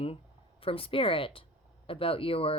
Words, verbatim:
from Spirit about your